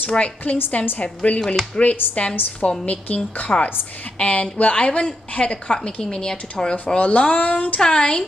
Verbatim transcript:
right, Kling Stamps have really really great stamps for making cards. And well, I haven't had a card making mania tutorial for a long time,